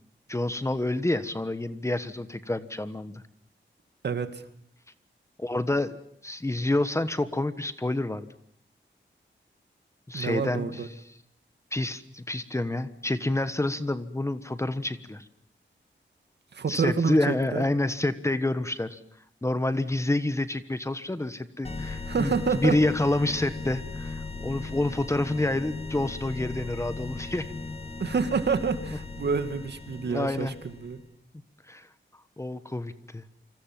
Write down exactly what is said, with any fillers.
Jon Snow öldü ya, sonra yeni diğer sezon tekrar canlandı. Evet. Orada izliyorsan çok komik bir spoiler vardı. Ne vardı Şeyden orada? pis pis diyorum ya. Çekimler sırasında bunun fotoğrafını çektiler. Fotoğrafını Sette, mı çektiler? aynen sette görmüşler. Normalde gizli gizli çekmeye çalışmışlar da sette biri yakalamış sette. Onun, onun fotoğrafını yaydı. Jon Snow geri dönüyor rahat olun diye. Bu ölmemiş miydi ya, Aynen. şaşkınlığı. O komikti.